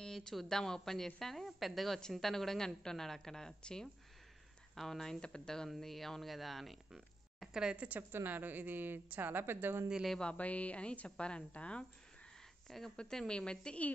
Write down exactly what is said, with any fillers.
చూద్దాం ఓపెన్ చేస్తే అని పెద్దగా వచ్చింది. తను కూడా అంటున్నాడు అక్కడ వచ్చి, అవునా ఇంత పెద్దగా ఉంది, అవును కదా అని. అక్కడైతే చెప్తున్నారు ఇది చాలా పెద్దగా ఉంది లే బాబాయ్ అని చెప్పారంట. కాకపోతే మేమైతే ఈ